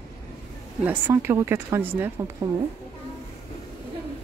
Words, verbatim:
La cinq euros quatre-vingt-dix-neuf en promo.